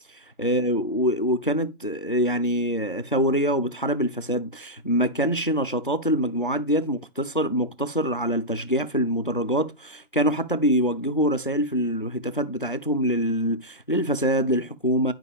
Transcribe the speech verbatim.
آآ و وكانت آه، يعني ثورية وبتحارب الفساد، ما كانش نشاطات المجموعات ديّة مقتصر مقتصر على التشجيع في المدرجات، كانوا حتى بيوجهوا رسايل في الهتافات بتاعتهم لل للفساد، للحكومة.